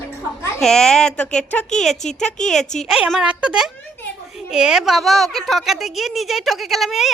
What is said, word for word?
হ্যাঁ তোকে ঠকিয়েছি ঠকিয়েছি এই আমার আঁকটা দে এ বাবা ওকে ঠকাতে গিয়ে নিজেই ঠকে গেলাম। এই